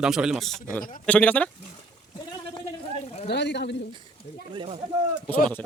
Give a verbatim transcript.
দাম সরাইলে মাছ এই সঙ্গে গাছ না দাদা দিতে হবে দিতে হবে মাছ আছে